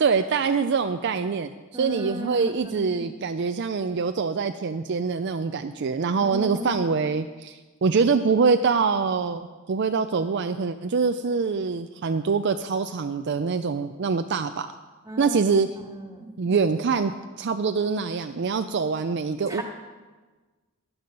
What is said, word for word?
对，大概是这种概念，所以你会一直感觉像游走在田间的那种感觉，然后那个范围，我觉得不会到不会到走不完，可能就是很多个操场的那种那么大吧。嗯、那其实远看差不多都是那样，你要走完每一个屋。